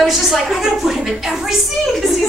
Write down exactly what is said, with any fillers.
I was just like, I gotta put him in every scene because he's